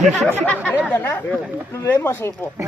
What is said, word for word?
Brenda na, tuloy mo sa ipo.